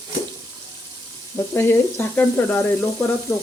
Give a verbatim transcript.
आता हे झाकण ठेवणार आहे लवकरात लवकर